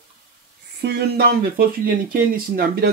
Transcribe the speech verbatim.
Suyundan ve fasulyenin kendisinden biraz